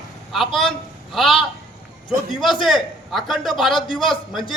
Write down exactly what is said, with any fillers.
आपण हा जो दिवस आहे अखंड भारत दिवस म्हणजे